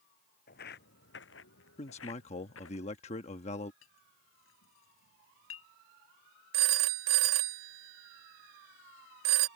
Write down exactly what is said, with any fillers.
Prince Michael of the Electorate of Valo